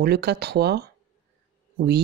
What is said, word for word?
Pour le cas trois, oui.